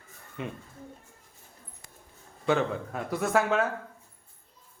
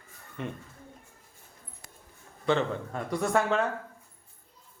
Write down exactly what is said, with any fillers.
बरोबर. हां, तुझं सांग बाळा.